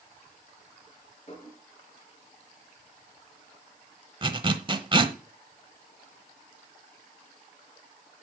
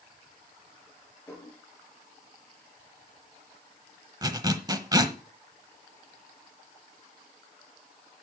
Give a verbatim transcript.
(no speech)